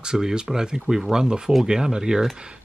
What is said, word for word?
of these, but I think we've run the full gamut here.